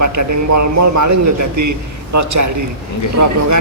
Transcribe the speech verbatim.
Pada ning mall-mall maling ya dadi rojali. Okay. Rombongan